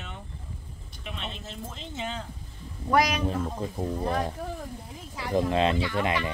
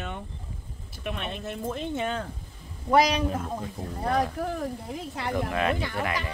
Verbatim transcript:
Trong này anh thấy muỗi nha. Quen một cái phù ơi, cứ vậy đi sao rừng giờ như thế này này